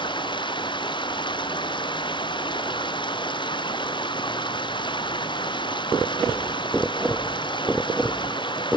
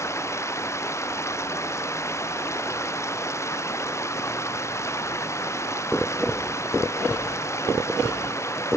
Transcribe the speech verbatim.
(no speech)